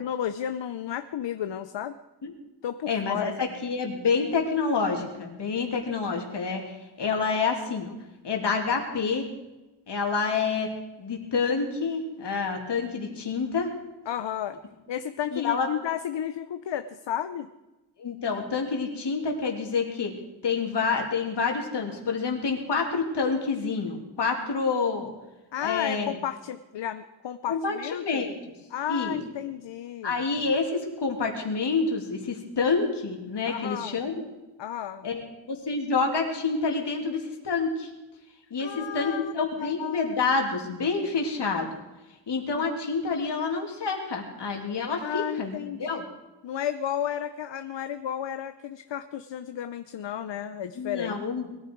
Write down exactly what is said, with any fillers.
tecnologia não, não é comigo, não, sabe? Tô por É, mas fora. essa aqui é bem tecnológica, bem tecnológica. É, ela é assim, é da H P, ela é de tanque, é, tanque de tinta. Aham. Esse tanque E de ela, tinta significa o quê? Tu sabe? então, tanque de tinta quer dizer que tem, va- tem vários tanques. Por exemplo, tem quatro tanquezinhos, quatro Ah, é é, compartilha... compartimento? compartimentos. Ah, Isso. entendi. Aí esses compartimentos, esses tanques, né, que eles Aham. chamam, Ah. é, você joga a tinta ali dentro desses tanques. E esses tanques são bem vedados, bem fechados. Então a tinta ali ela não seca, ali ela Ah, fica, entendi. entendeu? Não é igual era, aqua- não era igual era aqueles cartuchos de antigamente, não, né? É diferente. Não,